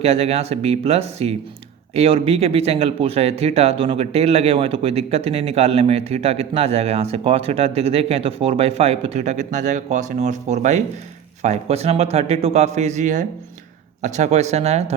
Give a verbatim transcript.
क्या आ जाएगा यहाँ से बी प्लस सी। ए और बी के बीच एंगल पूछ रहे हैं थीटा, दोनों के टेल लगे हुए हैं तो कोई दिक्कत ही नहीं निकालने में। थीटा कितना आ जाएगा यहाँ से कॉस थीटा देख देखें तो फोर बाई फाइव, तो थीटा कितना आ जाएगा cos inverse four by five. Question number thirty two काफ़ी ईजी है, अच्छा क्वेश्चन है।